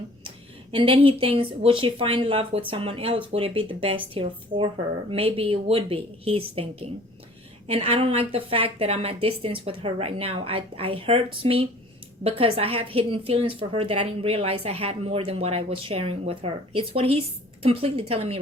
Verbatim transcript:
And then he thinks, would she find love with someone else? Would it be the best here for her? Maybe it would be, he's thinking. And I don't like the fact that I'm at distance with her right now. I, I hurts me because I have hidden feelings for her that I didn't realize I had more than what I was sharing with her. It's what he's completely telling me